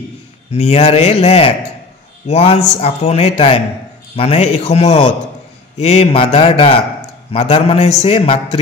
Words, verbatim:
near a lake once upon A time মানে এই সময়ত এই মাদার ডাক মাদার মানে হচ্ছে মাতৃ